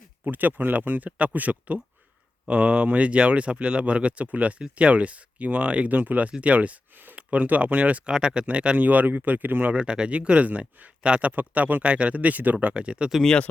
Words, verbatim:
पुढच्या फणीला आपण इथं टाकू शकतो. म्हणजे ज्यावेळेस आपल्याला भरगच्च फुलं असतील त्यावेळेस किंवा एक दोन फुलं असतील त्यावेळेस. परंतु आपण यावेळेस का टाकत नाही, कारण यू आर बी प्रक्रियेमुळे आपल्याला टाकायची गरज नाही. तर आता फक्त आपण काय करायचं, देशी दारू टाकायचे. तर तुम्ही या